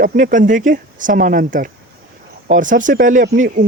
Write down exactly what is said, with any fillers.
अपने कंधे के समानांतर और सबसे पहले अपनी